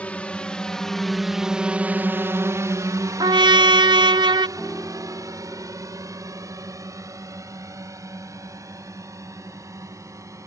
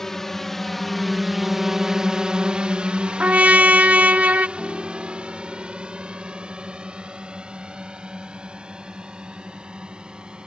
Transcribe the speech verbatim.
(no speech)